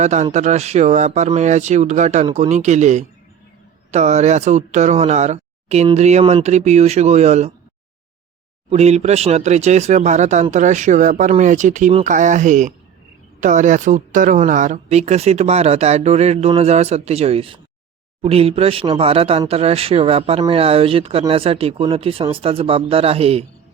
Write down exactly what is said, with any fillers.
आंतरराष्ट्रीय व्यापार मेळ्याचे उद्घाटन कोणी केले? तर याचं उत्तर होणार केंद्रीय मंत्री पियुष गोयल. पुढील प्रश्न, त्रेचाळीसव्या भारत आंतरराष्ट्रीय व्यापार मेळ्याची थीम काय आहे? तर याचं उत्तर होणार विकसित भारत ॲट द रेट दोन हजार सत्तेचाळीस. पुढील प्रश्न, भारत आंतरराष्ट्रीय व्यापार मेळा आयोजित करण्यासाठी कोणती संस्था जबाबदार आहे?